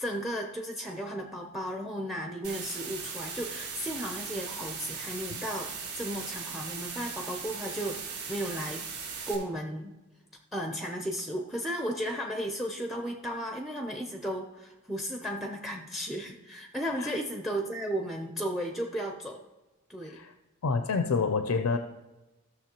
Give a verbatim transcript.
整个就是抢掉他的包包，然后拿里面的食物出来。就幸好那些猴子还没有到这么猖狂，我们放在包包过后，他就没有来跟我们嗯抢那些食物。可是我觉得他们也是有嗅到味道啊，因为他们一直都虎视眈眈的感觉，而且他们就一直都在我们周围，就不要走。对。哇，这样子我我觉得